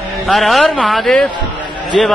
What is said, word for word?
हर हर महादेव। जय